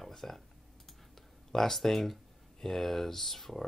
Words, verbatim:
with that. Last thing is for